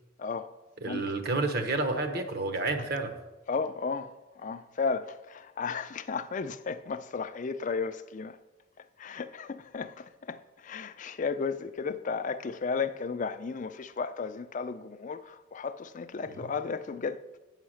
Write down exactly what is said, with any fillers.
اه ممكن. الكاميرا شغاله وهو قاعد بياكل، هو جعان فعلا. اه اه اه فعلا. عامل زي مسرحية ريوسكينا. فيها جزء كده بتاع أكل فعلا، كانوا جعانين ومفيش وقت وعايزين يطلعوا للجمهور، وحطوا صينية الأكل وقعدوا ياكلوا بجد.